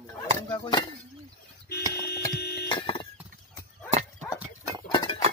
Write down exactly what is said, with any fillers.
Không ra coi.